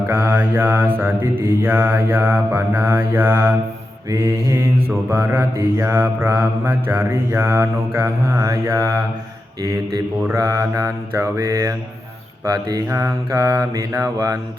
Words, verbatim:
กายาสติติยายาปนายาวิหิงสุปรติยาพรหมจริยานุกหายาอิติปุรานันจเวงปฏิหังคามินวัน